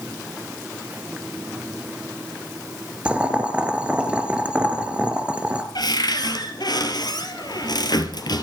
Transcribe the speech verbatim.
(no speech)